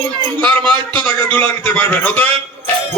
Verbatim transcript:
তার মায়ের তো তাকে দুলা নিতে পারবেন। অতএব